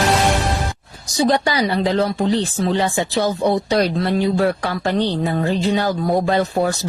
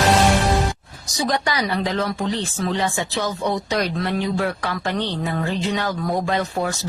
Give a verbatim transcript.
Sugatan ang dalawang pulis mula sa twelve oh third Maneuver Company ng Regional Mobile Force